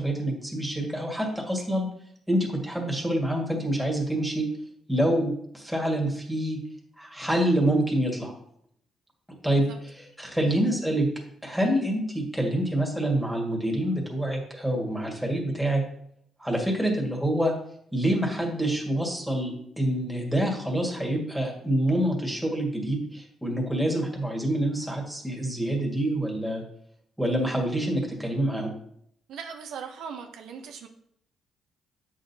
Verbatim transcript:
لغاية إنِّك تسيبي الشركة أو حتى أصلًا أنتِ كنتِ حابة الشغل معاهم فأنتِ مش عايزة تمشي لو فعلًا في حل ممكن يطلع. طيب بالضبط. خلّيني أسألِك، هل أنتِ اتكلمتِ مثلًا مع المديرين بتوعِك أو مع الفريق بتاعِك على فكرة اللي هو ليه ما حدش وصّل إن ده خلاص هيبقى نمط الشغل الجديد، وإنكم لازم هتبقوا عايزين مننا الساعات الز الزيادة دي والّا والّا ما حاولتيش إنِّك تتكلمي معاهم؟ لأ بصراحة ما اتكلمتش